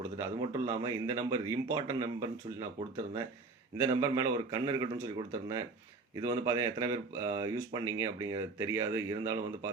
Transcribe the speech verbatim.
கொடுத்துட்டு, அது மட்டும் இல்லாமல் இந்த நம்பர் இம்பார்ட்டன்ட் நம்பர்னு சொல்லி நான் கொடுத்துருந்தேன். இந்த நம்பர் மேலே ஒரு கண் இருக்கட்டும்னு சொல்லி கொடுத்துருந்தேன். இது வந்து பார்த்தீங்கன்னா எத்தனை பேர் யூஸ் பண்ணீங்க அப்படிங்கிறது தெரியாது. இருந்தாலும் வந்து